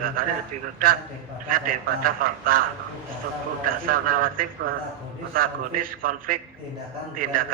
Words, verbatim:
tidak daripada fakta. Sudah sangat konflik tindakan